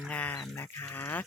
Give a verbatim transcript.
งานนะคะ